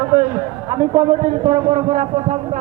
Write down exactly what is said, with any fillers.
আমি কমিটির তরফ প্রথম